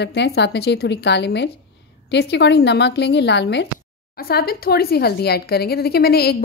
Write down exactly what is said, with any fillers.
सकते हैं। साथ में चाहिए थोड़ी काली मिर्च, टेस्ट के अकॉर्डिंग नमक लेंगे, लाल मिर्च और साथ में थोड़ी सी हल्दी ऐड करेंगे। तो देखिए मैंने एक